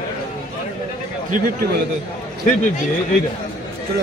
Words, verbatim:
three fifty বলে তো three fifty এইটা